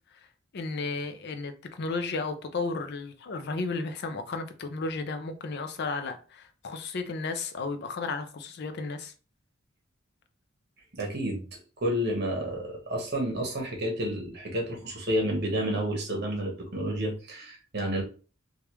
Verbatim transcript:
ان ان التكنولوجيا او التطور الرهيب اللي بيحصل مؤخرا في التكنولوجيا ده ممكن يأثر على خصوصية الناس او يبقى خطر على خصوصيات الناس. أكيد. كل ما أصلا أصلا حكاية ال- حكاية الخصوصية من البداية، من أول استخدامنا للتكنولوجيا، يعني